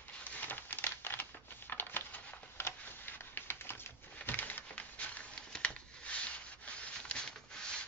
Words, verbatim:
(no speech)